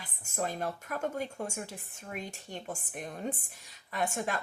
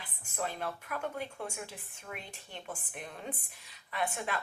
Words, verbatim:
soy milk, probably closer to three tablespoons. Uh, so that